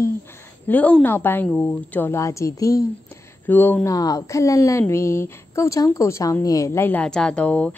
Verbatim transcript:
လူအုံနောက်ပိုင်းကိုကြော်လွှားကြည့်သည်လူအုံနောက်ခက်လန်းလန်းတွင်ကုတ်ချောင်းကုတ်ချောင်းနှင့်လိုက်လာကြသော